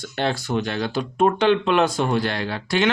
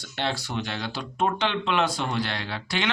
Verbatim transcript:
X हो जाएगा, तो टोटल प्लस हो जाएगा, ठीक है ना।